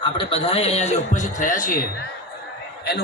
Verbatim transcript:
આપણે બધાએ અહીંયા જે ઉપસ્થિત થયા છીએ